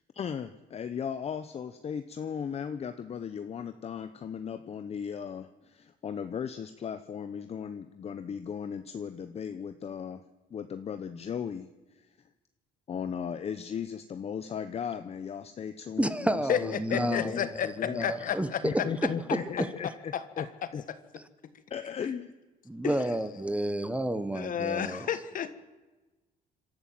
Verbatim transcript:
And y'all also stay tuned, man. We got the brother Yawanathan coming up on the uh on the Versus platform. He's going going to be going into a debate with uh with the brother Joey on uh is Jesus the Most High God, man. Y'all stay tuned, man. So, Oh no, no, no, man. Oh my god.